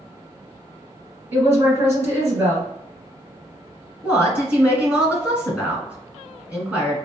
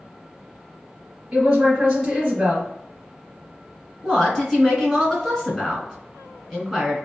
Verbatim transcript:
It was my present to Isabel. What is he making all the fuss about? Inquired